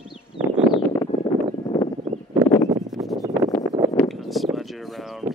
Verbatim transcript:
Kind of smudge it around.